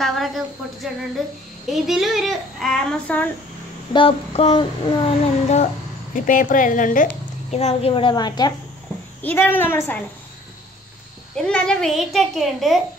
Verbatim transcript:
കവറൊക്കെ പൊട്ടിച്ചിട്ടുണ്ട്. ഇതിലൊരു Amazon dot com എന്തോ ഒരു പേപ്പർ വരുന്നുണ്ട്. ഇത് നമുക്ക് ഇവിടെ മാറ്റാം. ഇതാണ് നമ്മുടെ സാധനം. ഇത് നല്ല വെയിറ്റ് ഒക്കെ ഉണ്ട്.